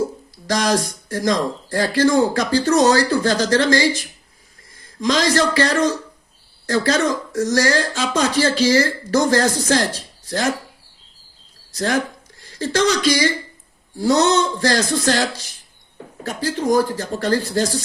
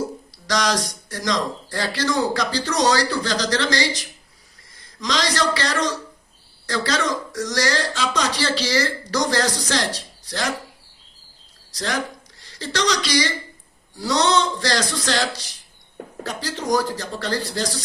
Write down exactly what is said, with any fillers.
das... Não, é aqui no capítulo oito, verdadeiramente. Mas eu quero, eu quero ler a partir aqui do verso sete, certo? Certo? Então aqui, no verso sete, capítulo oito de Apocalipse, verso